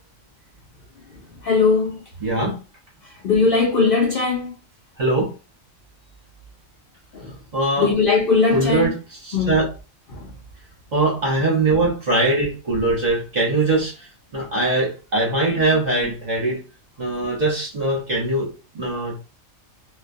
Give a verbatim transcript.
Hello, Yeah. do you like kullar chai? Hello. Do Uh, you like kullar chai? cooler. Hmm. sa- Uh, I have never tried it. Cooler. Sir. Can you just? No, I I might have had had it. Uh, just uh, can you uh,